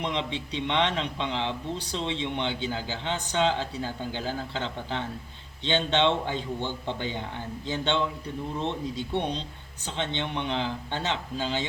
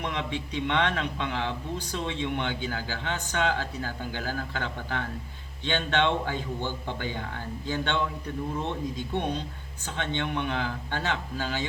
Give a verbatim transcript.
mga biktima ng pang-aabuso, yung mga ginagahasa at tinatanggalan ng karapatan. Yan daw ay huwag pabayaan. Yan daw ang itinuro ni Digong sa kanyang mga anak na ngayon